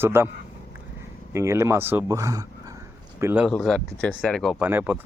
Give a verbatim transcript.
చూద్దాం ఇంకెళ్ళి మా సుబ్బు పిల్లలు కట్టి చేస్తే ఆడికి ఒక పని అయిపోతుంది.